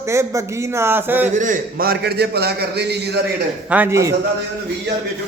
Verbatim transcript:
ਤੇ ਬਗੀ ਨਾਸ ਵੀਰੇ ਮਾਰਕੀਟ ਜੇ ਪਤਾ ਕਰ ਲੈ ਨੀਲੀ ਦਾ ਰੇਟ ਹਾਂਜੀ ਅਸਲ ਦਾ ਦੇ ਉਹਨੂੰ ਵੀਹ ਹਜ਼ਾਰ ਰੁਪਏ